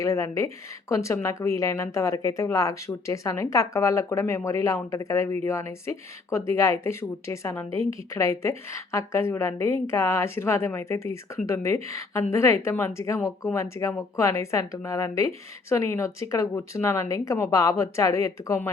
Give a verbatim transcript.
లేదండి. కొంచెం నాకు వీలైనంత వరకు అయితే వ్లాగ్ షూట్ చేశాను. ఇంకా అక్క వాళ్ళకి కూడా మెమొరీలా ఉంటుంది కదా వీడియో అనేసి కొద్దిగా అయితే షూట్ చేశానండి. ఇంక ఇక్కడైతే అక్క చూడండి ఇంకా ఆశీర్వాదం అయితే తీసుకుంటుంది. అందరూ అయితే మంచిగా మొక్కు మంచిగా మొక్కు అనేసి అంటున్నారండి. సో నేను వచ్చి ఇక్కడ కూర్చున్నానండి. ఇంకా మా బాబు వచ్చాడు ఎత్తుకోమని.